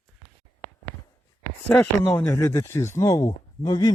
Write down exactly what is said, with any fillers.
Все, шановні глядачі, знову нові